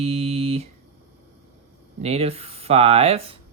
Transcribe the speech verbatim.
negative five